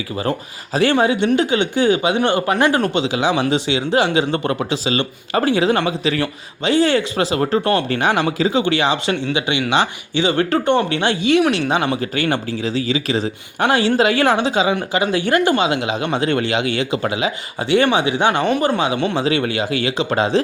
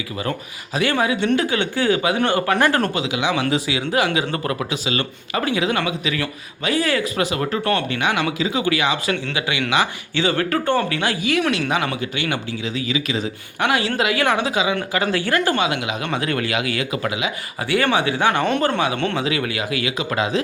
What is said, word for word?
வரும். அதே மாதிரி திண்டுக்கலுக்கு பதினொ பன்னெண்டு முப்பதுக்கெல்லாம் வந்து சேர்ந்து அங்கேருந்து புறப்பட்டு செல்லும் அப்படிங்கிறது நமக்கு தெரியும். வைகை எக்ஸ்பிரஸை விட்டுட்டோம் அப்படின்னா நமக்கு இருக்கக்கூடிய ஆப்ஷன் இந்த ட்ரெயின் தான். இதை விட்டுட்டோம் அப்படின்னா ஈவினிங் தான் நமக்கு ட்ரெயின் அப்படிங்கிறது இருக்கிறது. ஆனால் இந்த ரயிலானது கடந்த இரண்டு மாதங்களாக மதுரை வழியாக இயக்கப்படலை. அதே மாதிரி தான் நவம்பர் மாதமும் மதுரை வழியாக இயக்கப்படாது.